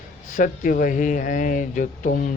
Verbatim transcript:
सत्य वही है जो तुम